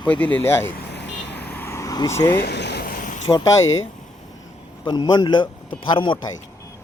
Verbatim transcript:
रुपये दिलेले आहेत. विषय छोटा आहे पण म्हणलं तर फार मोठा आहे.